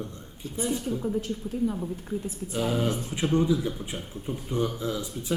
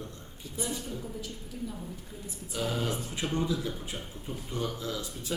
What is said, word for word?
Китайська. Це, тобто вкладачів потрібно або відкрити спеціальність? Хоча б один для початку. Тобто спеціальність